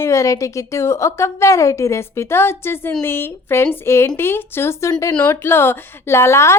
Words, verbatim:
Variety kit ఒక variety రెసిపీతో వచ్చేసింది ఫ్రెండ్స్. ఏంటి చూస్తుంటే నోట్లో లలా